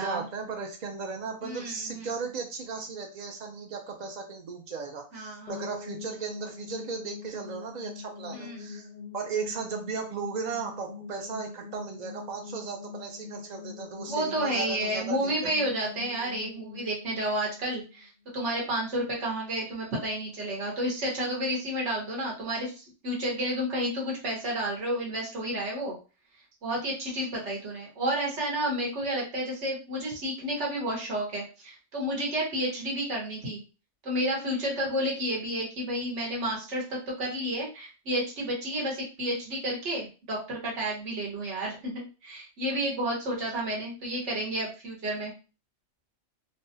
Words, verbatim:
होते हैं, पर इसके अंदर है ना अपन तो सिक्योरिटी अच्छी खासी रहती है, ऐसा नहीं कि आपका पैसा कहीं डूब जाएगा। तो अगर आप फ्यूचर के अंदर फ्यूचर के देख के चल रहे हो ना तो ये अच्छा प्लान है। और एक साथ जब भी आप लोगे ना तो आपको पैसा इकट्ठा मिल जाएगा। पाँच सौ हजार तो अपन ऐसे ही खर्च कर देते हैं, तो वो तो है ही है, मूवी पे ही हो जाते हैं यार। एक मूवी देखने जाओ आजकल तो तुम्हारे पाँच सौ रुपए कहाँ गए तुम्हें पता ही नहीं चलेगा। तो इससे अच्छा तो फिर इसी में डाल दो ना, तुम्हारे फ्यूचर के लिए तुम कहीं तो कुछ पैसा डाल रहे हो, इन्वेस्ट हो ही रहा है। वो बहुत ही अच्छी चीज बताई तूने। और ऐसा है ना, मेरे को क्या लगता है, जैसे मुझे सीखने का भी बहुत शौक है, तो मुझे क्या पीएचडी भी करनी थी। तो मेरा फ्यूचर का गोल एक ये भी है कि भाई मैंने मास्टर्स तक तो कर ली है, पीएचडी बची है, बस एक पीएचडी करके डॉक्टर का टैग भी ले लूं यार। ये भी एक बहुत सोचा था मैंने, तो ये करेंगे अब फ्यूचर में।